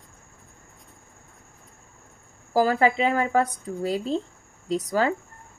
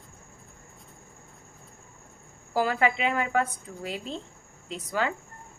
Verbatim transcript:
common factor है हमारे पास to A B, this one